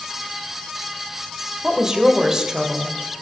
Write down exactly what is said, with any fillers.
What was your worst trouble?